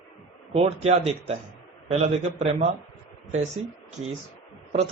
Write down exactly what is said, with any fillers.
Court क्या देखता है? पहला देखो प्रेमा फेसी केस